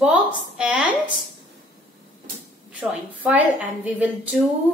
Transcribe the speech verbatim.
box and drawing file, and we will do